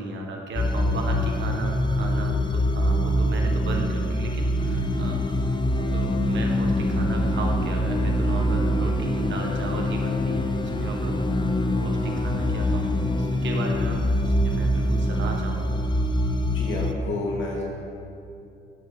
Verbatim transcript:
नहीं आ रहा, क्या कहूँ, बाहर की खाना खाना तो हाँ वो तो मैंने तो बंद कर दी, लेकिन आ, तो मैं मोस्टली खाना खाऊँ क्या, घर में तो नॉर्मल रोटी दाल चावल ही बनती है, उसमें अब मोस्टली खाना क्या खाऊँ, उसके बारे में आपसे मैं बिल्कुल सलाह चाहूँगा। जी आपको मैं